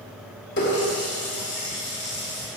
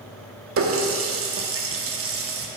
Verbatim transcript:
(no speech)